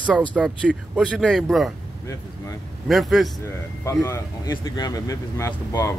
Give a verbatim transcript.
Southstop Chief. What's your name, bro? Memphis, man. Memphis? Yeah. Follow me on Instagram at Memphis Master Barber.